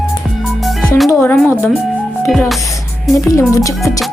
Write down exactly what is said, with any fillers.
Şunu doğramadım. Biraz ne bileyim vıcık vıcık